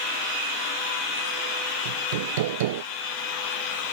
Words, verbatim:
(no speech)